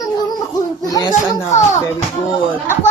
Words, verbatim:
Yes, anak. Very good.